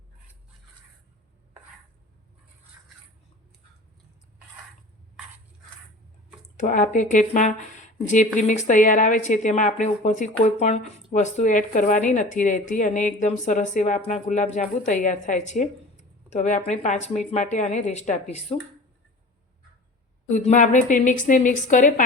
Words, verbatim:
તો આ પેકેટમાં જે પ્રીમિક્સ તૈયાર આવે છે તેમાં આપણે ઉપરથી કોઈ પણ વસ્તુ એડ કરવાની નથી રહેતી અને એકદમ સરસ એવા આપણા ગુલાબજાંબુ તૈયાર થાય છે। તો હવે આપણે પાંચ મિનિટ માટે આને રેસ્ટ આપીશું। દૂધમાં આપણે પ્રીમિક્સને મિક્સ કરી